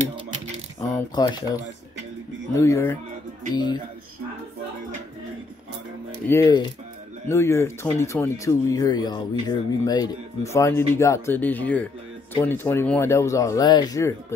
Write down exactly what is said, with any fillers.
um, car show. New Year Eve. Yeah. New Year twenty twenty-two, we here, y'all. We here, we made it. We finally got to this year. twenty twenty-one, that was our last year. But